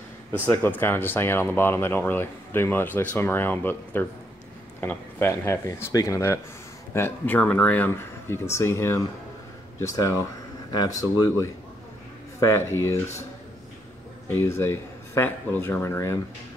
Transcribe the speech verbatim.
The cichlids kind of just hang out on the bottom. They don't really do much. They swim around, but they're kind of fat and happy. Speaking of that, that German ram, you can see him, just how absolutely fat he is. He is a fat little German ram.